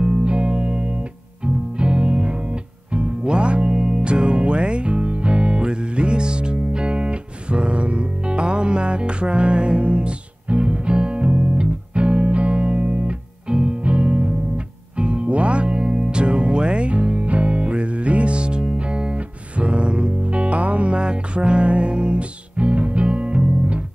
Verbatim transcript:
Walked away, released from all my crimes. Walked away, released from all my crimes.